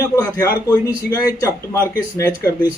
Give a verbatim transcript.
ਕੋਲ ਹਥਿਆਰ ਕੋਈ ਨਹੀਂ ਸੀਗਾ, ਇਹ ਝਪਟ ਮਾਰ ਕੇ ਸਨੈਚ ਕਰਦੇ ਸੀ।